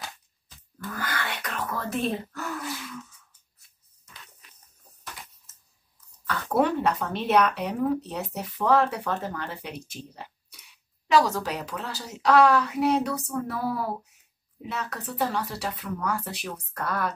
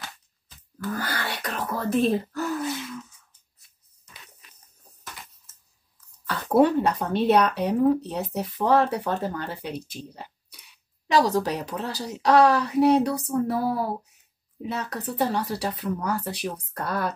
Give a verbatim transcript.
Mare crocodil. Acum, la familia Emu este foarte, foarte mare fericire. L-a văzut pe iepuraș și a zis, ah, ne-ai dus un nou la căsuța noastră cea frumoasă și uscată.